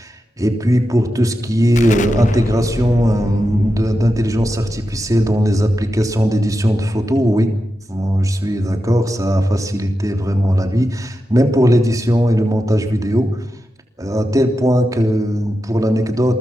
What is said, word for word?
Et puis pour tout ce qui est euh, intégration euh, de- d'intelligence artificielle dans les applications d'édition de photos, oui, moi, je suis d'accord, ça a facilité vraiment la vie, même pour l'édition et le montage vidéo, à tel point que pour l'anecdote,